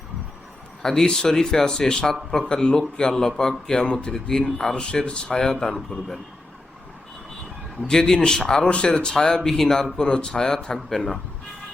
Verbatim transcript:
হাদিস শরীফে আছে সাত প্রকার লোককে আল্লাহ পাক কিয়ামতের দিন আরশের ছায়া দান করবেন, যেদিন আরশের ছায়াবিহীন আর কোনো ছায়া থাকবে না।